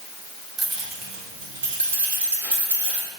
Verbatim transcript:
(no speech)